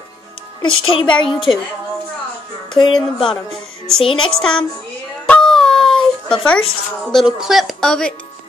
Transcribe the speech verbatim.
Mister Teddy Bear YouTube. Put it in the bottom. See you next time. Bye. But first, a little clip of it.